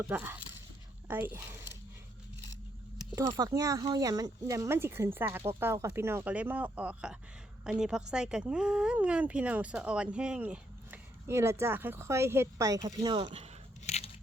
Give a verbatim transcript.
ก็ไอตัวฝักหญ้าเฮาอย่างมันอย่างมันสิขึ้นสากกว่าเก่าค่ะพี่น้องก็เลยมาออกค่ะอันนี้ผักไส้ก็งามงามพี่น้องสะอ่อนแห้งนี่นี่ละจ้ะค่อยๆเฮ็ดไปค่ะพี่น้อง